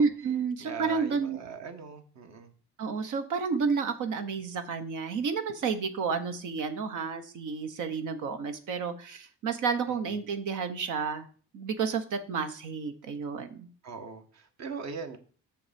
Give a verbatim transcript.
Mm, so Na parang yung mga dun ano mm. Oo, so parang dun lang ako na-amaze sa kanya. Hindi naman sa hindi ko ano si ano ha, si Selena Gomez, pero mas lalo kong Mm. naintindihan siya because of that Mass Hate, ayun. Oo, pero ayan